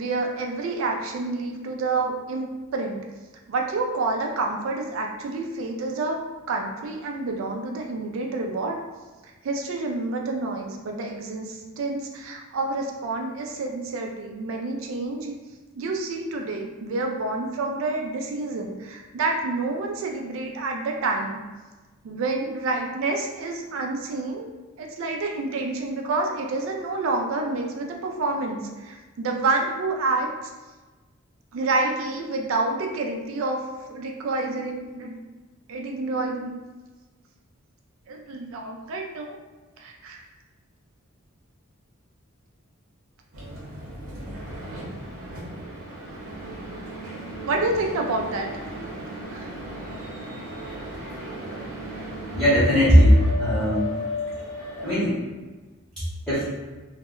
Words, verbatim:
where every action leave to the imprint. What you call a comfort is actually faith as a country and belong to the immediate reward. History remember the noise, but the existence of response is sincerity. Many change you see today were born from the decision that no one celebrate at the time. When rightness is unseen, it's like the intention because it is a no longer mixed with the performance. The one who acts rightly without the guarantee of requiring ignoring is longer to what do you think about that? Yeah, definitely. Um, I mean, if